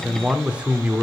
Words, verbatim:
and one with whom you were